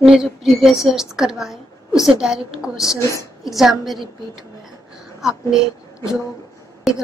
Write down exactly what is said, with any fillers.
ने जो previous years करवाए उसे डायरेक्ट क्वेश्चंस एग्जाम में रिपीट हुए हैं। आपने जो